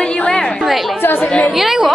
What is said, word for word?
What are you wearing? Absolutely. You know what?